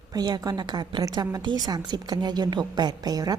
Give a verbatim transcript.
พยากรณ์อากาศประจำวันที่สามสิบกันยายนหกแปดไปรับ